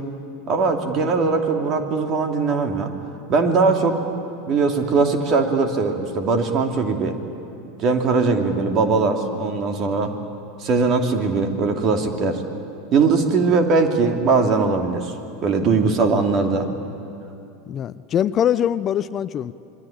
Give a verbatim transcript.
Ama genel olarak çok Murat Boz'u falan dinlemem ya. Ben daha çok biliyorsun klasik şarkıları seviyorum. İşte Barış Manço gibi, Cem Karaca gibi böyle babalar. Ondan sonra Sezen Aksu gibi böyle klasikler. Yıldız Tilbe belki bazen olabilir. Böyle duygusal anlarda. Ya Cem Karaca mı Barış Manço mu?